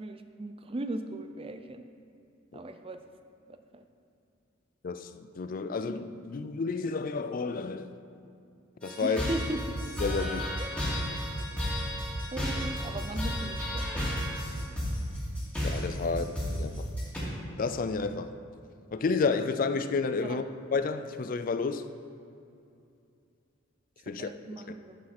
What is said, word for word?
Ich bin ein grünes Gummibärchen. Aber ich weiß es nicht. Das, du, du, also du, du liegst jetzt auf jeden Fall vorne damit. Das war jetzt sehr, sehr gut. Aber man muss nicht. Ja, das war einfach. Das war nicht einfach. Okay, Lisa, ich würde sagen, wir spielen dann irgendwann weiter. Ich muss auf jeden Fall los. Ich wünsche dir.